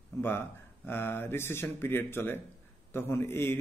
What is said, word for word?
বা recession period চলে, তখন এই